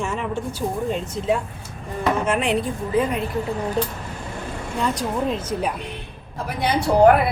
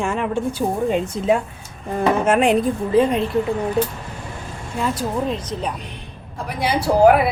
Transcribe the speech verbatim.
ഞാൻ അവിടുന്ന് ചോറ് കഴിച്ചില്ല, കാരണം എനിക്ക് ഗുളിക കഴിക്കട്ടെന്നുകൊണ്ട് ഞാൻ ചോറ് കഴിച്ചില്ല. അപ്പം ഞാൻ ചോറ്